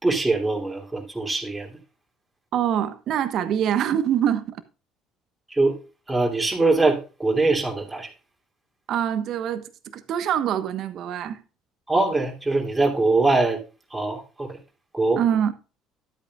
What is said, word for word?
不写论文和做实验的。哦，那咋毕业啊？就呃，你是不是在国内上的大学啊，对，我都上过国内国外。？OK，就是你在国外哦，OK，国嗯，